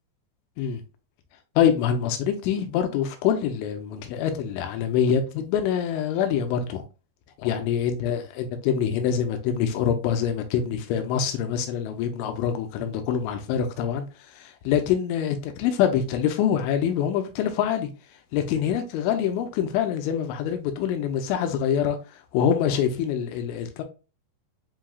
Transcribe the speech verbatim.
إمم. طيب ما المصاريف دي برضه في كل المنشآت العالمية بتتبنى غالية برضه. يعني أنت أنت بتبني هنا زي ما بتبني في أوروبا، زي ما بتبني في مصر مثلًا لو بيبنوا أبراج والكلام ده كله مع الفارق طبعًا. لكن التكلفة بيكلفوا عالي وهم بيكلفوا عالي. لكن هناك غالية، ممكن فعلا زي ما حضرتك بتقول ان المساحة صغيرة وهم شايفين ال ال الط-